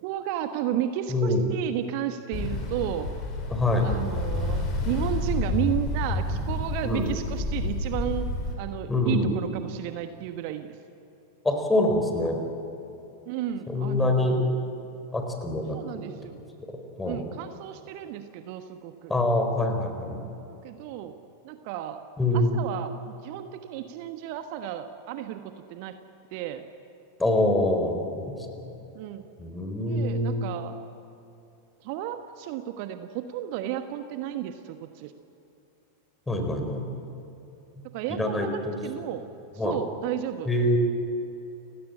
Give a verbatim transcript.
ここが多分メキシコシティに関して言うと、はい、あの日本人がみんな気候がメキシコシティで一番あの、うん、いいところかもしれないっていうぐらいです。あ、そうなんですね。うん、そんなに暑くもなくて。そうなんですよ。うん、乾燥してるんですけど、すごく。ああ、はいはいはい。けど、なんか、うん、朝は基本的に一年中朝が雨降ることってなくて。ああ。うん。で、なんか、タワーマンションとかでもほとんどエアコンってないんですよ、こっち。はいはいはい。だからエアコンがなくても、そう、大丈夫。へえ。